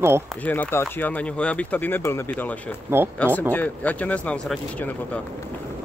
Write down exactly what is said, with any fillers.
no. že natáčí a na něho, já bych tady nebyl, nebýt Aleše. No, já, no, jsem no. Tě, já tě neznám z Hradiště nebo tak.